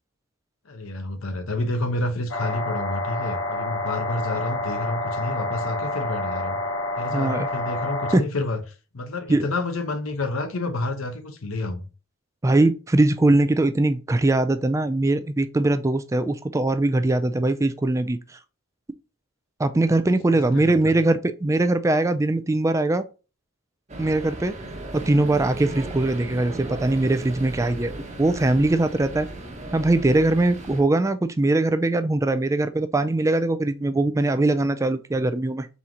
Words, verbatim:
अरे यार होता रहता है। अभी देखो मेरा फ्रिज खाली पड़ा हुआ है, ठीक है, अभी मैं बार बार जा रहा हूँ, देख रहा हूँ कुछ नहीं, वापस आके फिर बैठ जा रहा हूँ, फिर जा रहा हूँ, हाँ। फिर देख रहा हूँ कुछ नहीं, फिर बार, मतलब कि इतना मुझे मन नहीं कर रहा कि मैं बाहर जाके कुछ ले आऊँ। भाई फ्रिज खोलने की तो इतनी घटिया आदत है ना, मेरे एक तो मेरा दोस्त है उसको तो और भी घटिया आदत है भाई फ्रिज खोलने की। अपने घर पे नहीं खोलेगा, ऐसा मेरे क्यों मेरे भाई? घर पे मेरे घर पे आएगा, दिन में तीन बार आएगा मेरे घर पे, और तीनों बार आके फ्रिज खोल के देखेगा जैसे पता नहीं मेरे फ्रिज में क्या ही है। वो फैमिली के साथ रहता है। हाँ भाई तेरे घर में होगा ना कुछ, मेरे घर पे क्या ढूंढ रहा है, मेरे घर पे तो पानी मिलेगा देखो फ्रिज में, वो भी मैंने अभी लगाना चालू किया गर्मियों में।